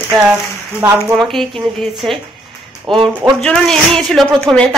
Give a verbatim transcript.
এটা বাবু আমাকে কিনে দিয়েছে, ওর ওর জন্য নিয়ে নিয়েছিল প্রথমে,